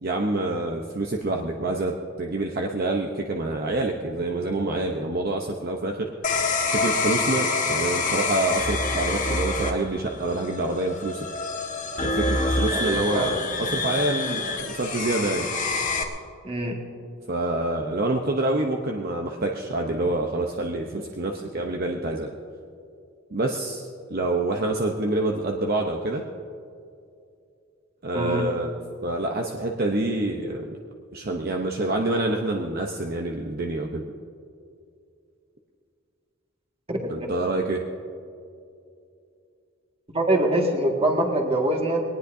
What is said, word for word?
يا عم فلوسك لوحدك، وعايزه تجيبي الحاجات للعيال الكيكه مع عيالك زي ما زي ما هم عيالي. يعني الموضوع اصلا في الاول وفي الاخر فكره فلوسنا. يعني بصراحه اصرف على نفسي، اللي هو مثلا اجيب لي شقه ولا اجيب لي عربيه بفلوسي. يعني فكره فلوسنا اللي هو اصرف على عيال صرف زياده يعني. امم فلو انا مقتدر قوي ممكن ما ما احتاجش عادي، اللي هو خلاص خلي فلوسك لنفسك، اعملي بيها اللي انت عايزاه. بس لو احنا مثلا اتنين بنبقى قد بعض او كده، اه آه فلا حاسس في الحته دي مش هم يعني مش هيبقى عندي مانع ان احنا نقسم يعني الدنيا وكده. انت رايك ايه؟ رأيي بحس إن طالما إحنا اتجوزنا